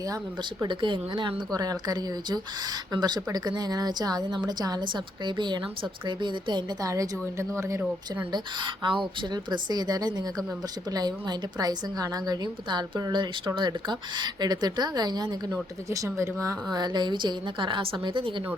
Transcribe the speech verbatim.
Membership എടുക്കുക എങ്ങനെയാണെന്ന് കുറേ ആൾക്കാർ ചോദിച്ചു. മെമ്പർഷിപ്പ് എടുക്കുന്നത് എങ്ങനെയാണെന്ന് വെച്ചാൽ ആദ്യം നമ്മുടെ ചാനൽ സബ്സ്ക്രൈബ് ചെയ്യണം. സബ്സ്ക്രൈബ് ചെയ്തിട്ട് അതിൻ്റെ താഴെ ജോയിൻ്റ് എന്ന് പറഞ്ഞൊരു ഓപ്ഷൻ ഉണ്ട്. ആ ഓപ്ഷനിൽ പ്രസ് ചെയ്താൽ നിങ്ങൾക്ക് മെമ്പർഷിപ്പ് ലൈവും അതിൻ്റെ പ്രൈസും കാണാൻ കഴിയും. താല്പര്യമുള്ള ഇഷ്ടമുള്ളത് എടുക്കാം. എടുത്തിട്ട് കഴിഞ്ഞാൽ നിങ്ങൾക്ക് നോട്ടിഫിക്കേഷൻ വരും. ആ ലൈവ് ചെയ്യുന്ന ആ സമയത്ത് നിങ്ങൾക്ക്